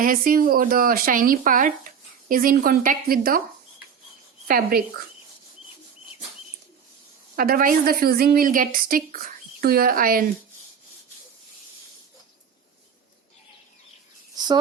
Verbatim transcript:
adhesive or the shiny part is in contact with the fabric. Otherwise the fusing will get stick to your iron.